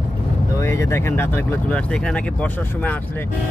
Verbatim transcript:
তো এই যে দেখেন রাতারগুলো চলে আসছে। এখানে নাকি বর্ষার সময় আসলে